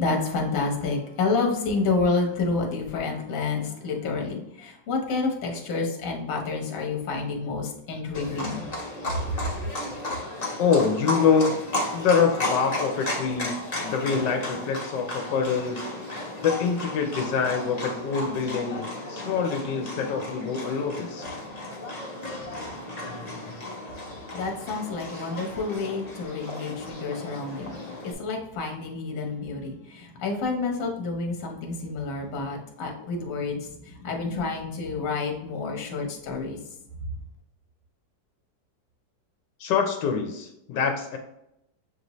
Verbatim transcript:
That's fantastic. I love seeing the world through a different lens, literally. What kind of textures and patterns are you finding most intriguing? Oh, you know, the rough bark of a tree, the real life reflex of a puddle, the intricate design of an old building, small details that often go unnoticed. That sounds like a wonderful way to re-engage with your surrounding. It's like finding hidden beauty. I find myself doing something similar, but uh, with words. I've been trying to write more short stories. Short stories, that's